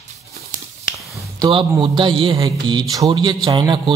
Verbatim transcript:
तो अब मुद्दा ये है कि छोड़िए चाइना को,